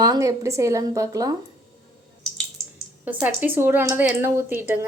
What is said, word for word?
வாங்க எப்படி செய்யலாம்னு பார்க்கலாம். இப்போ சட்டி சூடானதை எண்ணெய் ஊற்றிட்டேங்க.